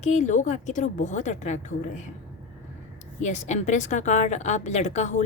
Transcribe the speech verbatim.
कि लोग आपकी तरफ बहुत अट्रैक्ट हो रहे हैं। यस, एम्प्रेस का कार्ड, आप लड़का हो